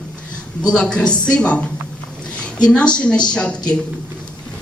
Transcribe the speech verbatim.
була красива, і наші нащадки